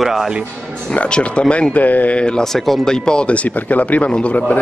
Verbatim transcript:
rurali. Certamente la seconda ipotesi, perché la prima non dovrebbe